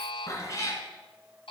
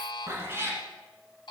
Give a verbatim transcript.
(no speech)